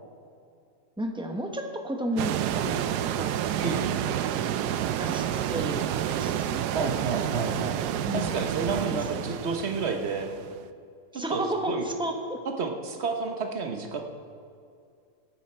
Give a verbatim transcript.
なんていうの、もうちょっと子供に近い、なんか、うん、画質というかですね。はいはいはいはい。確かにそれはもうなんかじゅっとうせんぐらいで、ちょっとすごそうい、そう。あとスカートの丈が短